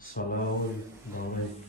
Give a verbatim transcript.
Salah ul Gawai.